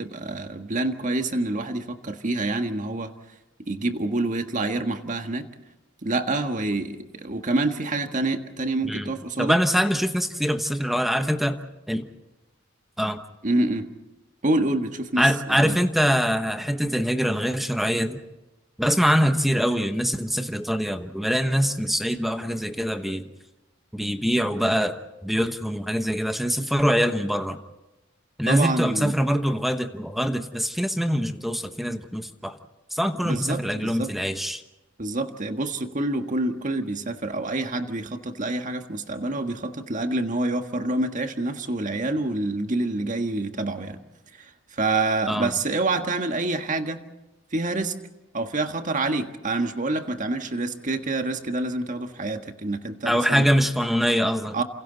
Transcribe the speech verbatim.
تبقى بلان كويسة ان الواحد يفكر فيها، يعني ان هو يجيب قبول ويطلع يرمح بقى هناك. لا و... وكمان في حاجة تانية تانية ممكن تقف مم. طب انا قصادها. ساعات بشوف ناس كثيره بتسافر اللي هو عارف انت ال- اه م-م. قول قول، بتشوف ناس عار- عارف انت حته الهجره الغير شرعيه دي، بسمع عنها كتير قوي. الناس اللي بتسافر ايطاليا وبلاقي الناس من الصعيد بقى وحاجات زي كده بي... بيبيعوا بقى بيوتهم وحاجات زي كده عشان يسفروا عيالهم بره. الناس دي بتبقى طبعا. مسافره برضو لغايه لغايه بس في ناس منهم مش بتوصل، في ناس بتموت في البحر، بس طبعا كله مسافر بالظبط لاجل لقمه بالظبط العيش. بالظبط. بص، كله كل كل اللي بيسافر او اي حد بيخطط لاي حاجه في مستقبله، هو بيخطط لاجل ان هو يوفر لقمه عيش لنفسه ولعياله والجيل اللي جاي تبعه يعني. فبس اه اوعى تعمل اي حاجه فيها ريسك او فيها خطر عليك. انا مش بقولك ما تعملش ريسك، كده كده الريسك ده لازم تاخده في حياتك، انك انت او مثلا حاجه مش قانونيه قصدك.